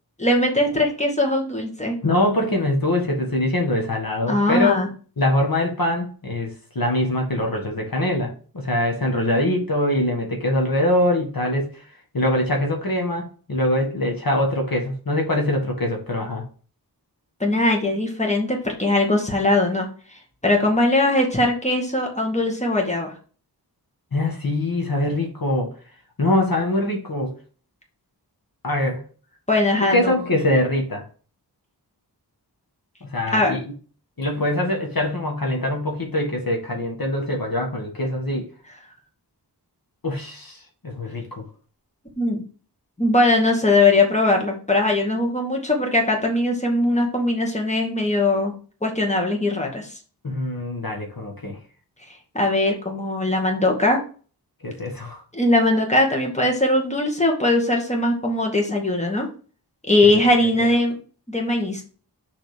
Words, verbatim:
Le metes tres quesos a un dulce. No, porque no es dulce, te estoy diciendo, es salado, pero Ah, la forma del pan es la misma que los rollos de canela. O sea, es enrolladito y le mete queso alrededor y tales. Y luego le echa queso crema y luego le echa otro queso. No sé cuál es el otro queso, pero ajá. pues nada, ya es diferente porque es algo salado, ¿no? Pero ¿cómo le vas a echar queso a un dulce guayaba? Ah, sí, sabe rico. No, sabe muy rico. A ver, Bueno, un ajá, queso no. que se derrita. O A sea, ver, y, y lo puedes hacer, echar como a calentar un poquito y que se caliente el dulce de guayaba con el queso así. Uf, es muy rico. mm, bueno, no sé, debería probarlo. Pero ajá, yo no juzgo mucho porque acá también hacemos unas combinaciones medio cuestionables y raras. Mm, dale, como que, A ver, como la mandoca. ¿qué es eso? La mandoca también puede ser un dulce o puede usarse más como desayuno, ¿no? Es harina Depende. de, de maíz.